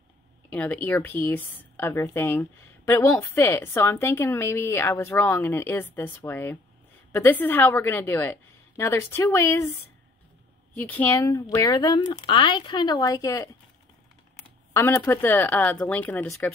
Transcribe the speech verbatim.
you know, the earpiece of your thing. But it won't fit. So I'm thinking maybe I was wrong and it is this way. But this is how we're going to do it. Now there's two ways you can wear them. I kind of like it. I'm going to put the, uh, the link in the description.